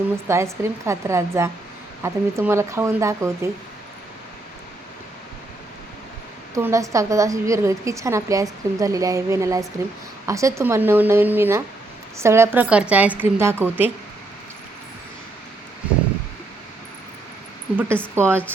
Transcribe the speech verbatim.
मस्त आईस्क्रीम खात राहत जा. आता मी तुम्हाला खाऊन दाखवते. तोंडाच टाकतात अशी विरघळ. इतकी छान आपली आईस्क्रीम झालेली आहे, व्हॅनिला आईस्क्रीम. अशाच तुम्हाला नवीन नवीन मी ना सगळ्या प्रकारच्या आईस्क्रीम दाखवते. बटरस्कॉच,